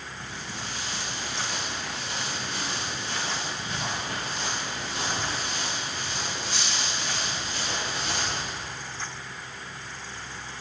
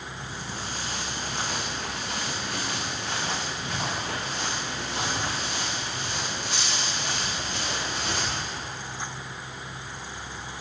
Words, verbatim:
(no speech)